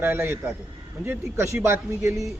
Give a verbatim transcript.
करायला येतात. म्हणजे ती कशी बातमी केली